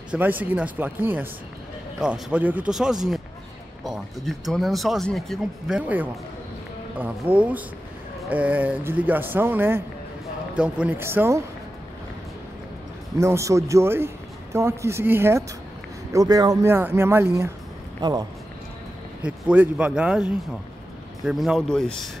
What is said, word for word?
Você vai seguir nas plaquinhas. Ó, você pode ver que eu tô sozinho. Ó, tô andando sozinho aqui, vendo um erro. Ó, voos é, de ligação, né? Então, conexão. Não sou Joy. Então, aqui, seguir reto. Eu vou pegar minha, minha malinha. Olha lá, ó. Recolha de bagagem, ó. Terminal dois.